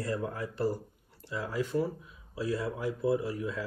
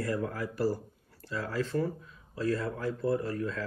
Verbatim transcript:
you have an Apple uh, iPhone, or you have iPod, or you have